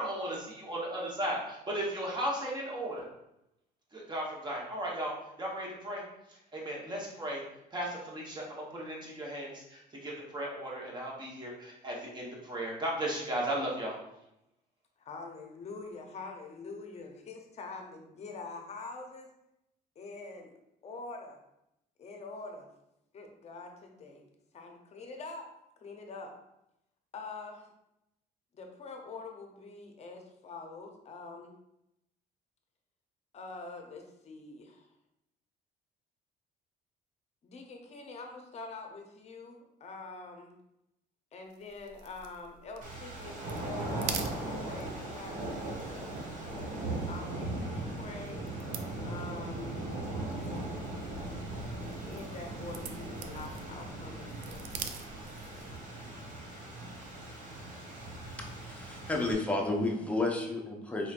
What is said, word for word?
I don't want to see you on the other side. But if your house ain't in order, good God from Zion. All right, y'all. Y'all ready to pray? Amen. Let's pray. Pastor Felicia, I'm going to put it into your hands to give the prayer order, and I'll be here at the end of prayer. God bless you guys. I love y'all. Hallelujah. Hallelujah. It's time to get our houses in order. In order. Good God, today. It's time to clean it up. Clean it up. Uh, the prayer order will be as follows. Um, uh, let's see. Deacon Kenny, I'm going to start out with you. Um, and then um, Elder Heavenly Father, we bless you and praise you.